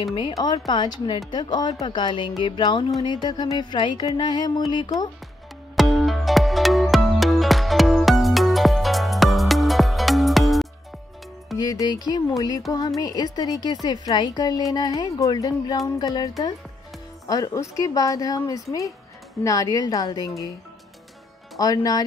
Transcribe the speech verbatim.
में और पाँच मिनट तक और पका लेंगे। ब्राउन होने तक हमें फ्राई करना है मूली को। ये देखिए मूली को हमें इस तरीके से फ्राई कर लेना है गोल्डन ब्राउन कलर तक और उसके बाद हम इसमें नारियल डाल देंगे और नारियल